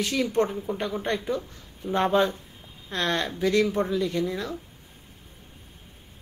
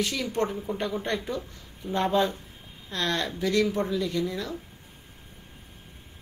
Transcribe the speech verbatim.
বেশি ইম্পর্টেন্ট কোনটা কোনটা একটু তোমরা আবার ভেরি ইম্পর্টেন্ট লিখে নিয়ে নাও।